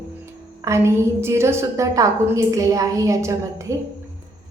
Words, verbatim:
आणि जिरंसुद्धा टाकून घेतलेले आहे याच्यामध्ये.